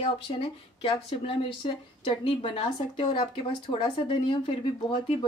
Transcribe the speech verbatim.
ये ऑप्शन है कि आप शिमला मिर्च से चटनी बना सकते हो और आपके पास थोड़ा सा धनिया फिर भी बहुत ही